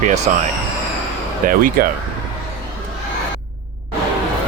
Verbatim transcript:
P S I. There we go.